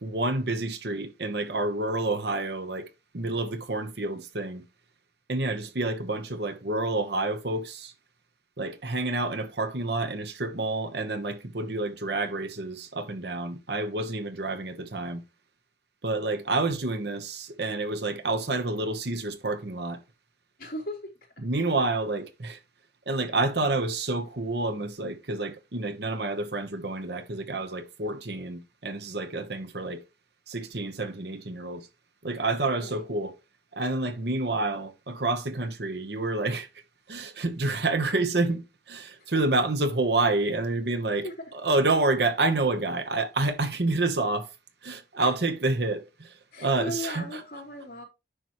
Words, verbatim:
one busy street in like our rural Ohio, like middle of the cornfields thing. And yeah, just be like a bunch of like rural Ohio folks like hanging out in a parking lot in a strip mall, and then like people do like drag races up and down. I wasn't even driving at the time, but like I was doing this, and it was like outside of a Little Caesars parking lot. Oh my God. Meanwhile, like, and like I thought I was so cool on this, like, because like, you know, like, none of my other friends were going to that because like I was like fourteen, and this is like a thing for like sixteen, seventeen, eighteen year olds. Like I thought I was so cool, and then like meanwhile across the country you were like drag racing through the mountains of Hawaii, and then you're being like, oh, don't worry, guy, I know a guy. I, I, I can get us off. I'll take the hit. Uh, so,